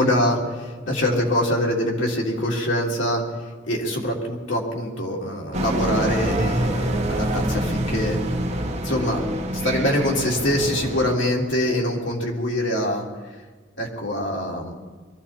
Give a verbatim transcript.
da, da certe cose, avere delle prese di coscienza e soprattutto appunto eh, lavorare e adattarsi affinché insomma stare bene con se stessi sicuramente e non contribuire a, ecco, a